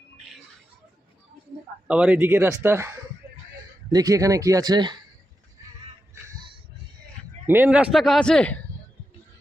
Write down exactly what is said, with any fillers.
আবার এদিকে রাস্তা, দেখি এখানে কি আছে। মেন রাস্তা কাহা আছে?